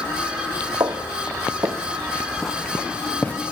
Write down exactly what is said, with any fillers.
(no speech)